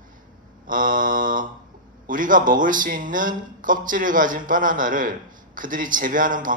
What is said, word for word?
어, 우리가 먹을 수 있는 껍질을 가진 바나나를 그들이 재배하는 방법